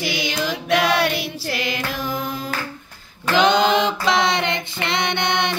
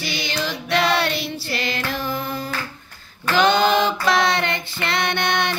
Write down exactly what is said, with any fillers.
చేసి ఉద్ధరించెను. గొప్ప రక్షణ